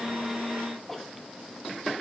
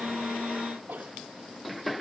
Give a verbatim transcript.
(no speech)